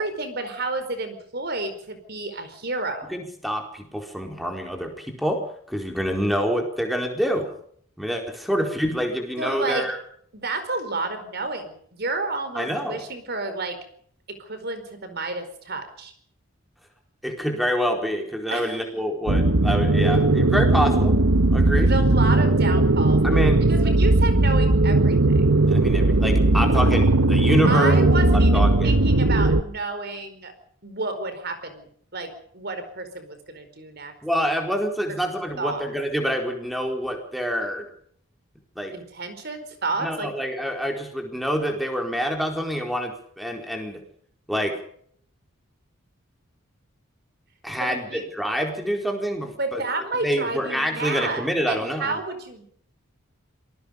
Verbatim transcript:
everything, but how is it employed to be a hero? You can stop people from harming other people because you're going to know what they're going to do. I mean, that's sort of like if you know like, they're... That's a lot of knowing. You're almost wishing for like equivalent to the Midas touch. It could very well be because then I would know what I would. Yeah, very possible. Agreed. There's a lot of downfalls. I mean, because when you said knowing everything, I mean, every, like I'm talking the universe. I wasn't I'm even talking. thinking about knowing what would happen, like what a person was going to do next. Well, it wasn't. It's not so much thoughts. what they're going to do, but I would know what their like intentions, thoughts. No, like, like I, I just would know that they were mad about something and wanted and and like. had the drive to do something, but, but, but that might they were actually going to commit it. I don't know. How would you